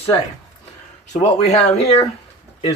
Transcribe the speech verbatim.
say. So what we have here